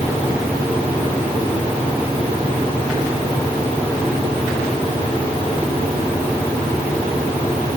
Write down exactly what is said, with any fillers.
(no speech)